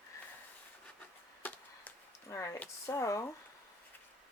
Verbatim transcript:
Alright, so